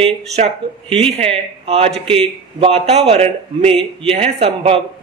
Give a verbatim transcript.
बेशक ही है आज के वातावरण में यह संभव